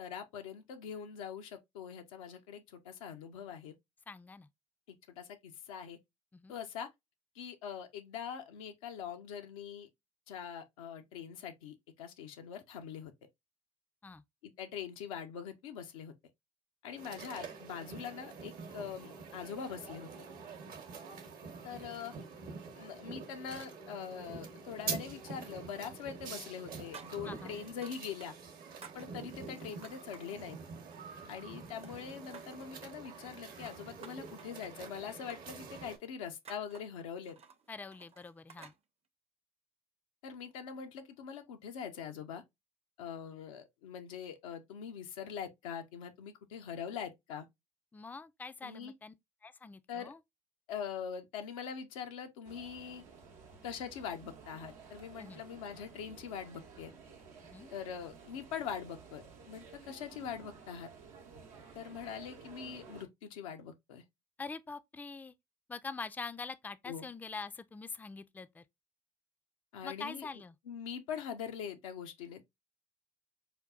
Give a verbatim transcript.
स्तरापर्यंत घेऊन जाऊ शकतो ह्याचा माझ्याकडे एक छोटासा अनुभव आहे. सांगा ना. एक छोटासा किस्सा आहे. हं, हं. तो असा, की अ, एकदा मी एका लाँग जर्नीच्या अ, ट्रेनसाठी एका स्टेशनवर थांबले होते. हां. की त्या ट्रेनची वाट बघत मी बसले होते आणि माझ्या आ बाजूला ना एक अ, आजोबा बसले होते. तर अ, म मी त्यांना अ, थोड्या वेळाने विचारलं, बराच वेळ ते बसले होते. दोन हां, हां. ट्रेन्सही गेल्या, पण तरी ते त्या ट्रेनमध्ये चढले नाहीत. आणि त्यामुळे नंतर मग मी त्यांना विचारलं, की "आजोबा तुम्हाला कुठे जायचंय?" मला असं वाटलं, की ते काहीतरी रस्ता वगैरे हरवलेत. हरवले. बरोबर आहे. हां. तर मी त्यांना म्हटलं, की "तुम्हाला कुठे जायचंय आजोबा? अ, म्हणजे अ, तुम्ही विसरलात का? किंवा तुम्ही कुठे हरवलात का?" मग काय झालं मग तुम्ही त्यांनी काय सांगितलं तर हो? अ, त्यांनी मला विचारलं, "तुम्ही कशाची वाट बघता आहात?" तर मी हं, हं. म्हटलं, "मी माझ्या ट्रेनची वाट बघतेय." हं. तर अ, "मी पण वाट बघतोय." म्हटलं, "कशाची वाट बघता आहात?" तर म्हणाले, की "मी मृत्यूची वाट बघतोय." अरे बापरे! बघा माझ्या अंगाला काटाच हो. येऊन गेला असं तुम्ही सांगितलं तर. मग काय आणि झालं? मी पण हादरले त्या गोष्टीने.